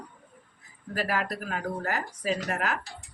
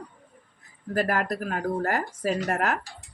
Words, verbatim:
இந்த டாட்டுக்கு நடுவில் சென்டராக